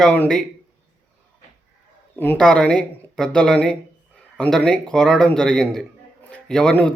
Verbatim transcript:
ఉండి ఉంటారని పెద్దలని అందరినీ కోరడం జరిగింది. ఎవరిని